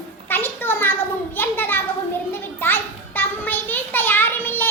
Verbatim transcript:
தனித்துவமாகவும் உயர்ந்ததாகவும் இருந்துவிட்டால் தம்மை வீழ்த்த யாருமில்லை.